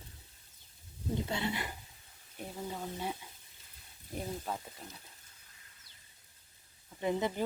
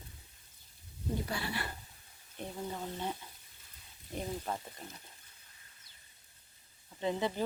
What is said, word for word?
இங்கே பாருங்க, இவங்க ஒன்று, இவங்க பார்த்துக்கோங்க. அப்போ எந்த